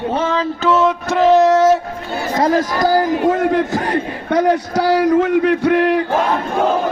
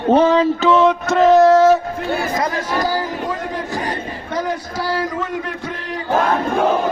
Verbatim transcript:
One, two, three. Palestine will be free. Palestine will be free. One, two.